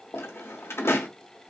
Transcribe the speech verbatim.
(no speech)